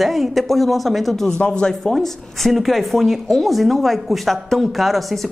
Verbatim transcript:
depois do lançamento dos novos iPhones, sendo que o iPhone onze não vai custar tão caro assim se